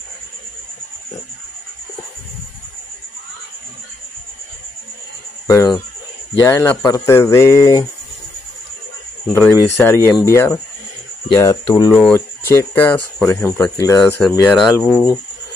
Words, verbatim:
Bueno, ya en la parte de revisar y enviar, ya tú lo checas. Por ejemplo, aquí le das a enviar álbum,